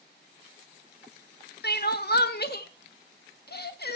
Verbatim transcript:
They don't love me.